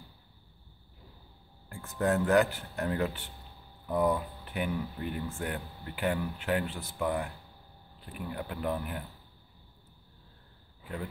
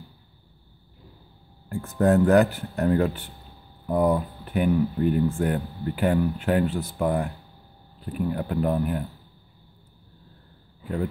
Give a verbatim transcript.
expand that, and we got our ten readings there. We can change this by clicking up and down here. Okay, but